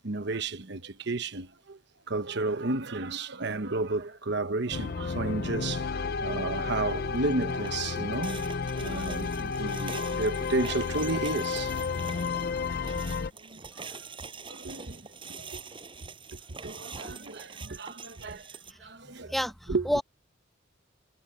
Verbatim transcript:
innovation, education, cultural influence, and global collaboration, showing just uh, how limitless, you know, uh, their potential truly is. Yeah.